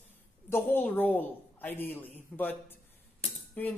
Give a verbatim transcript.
the whole roll, ideally, but you can